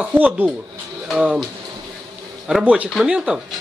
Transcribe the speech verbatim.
По ходу э, рабочих моментов